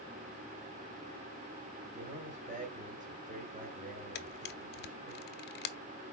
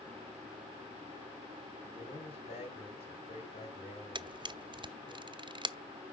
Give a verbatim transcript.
The wind was backwards and freight like railroads.